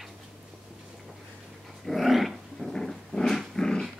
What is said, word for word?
(no speech)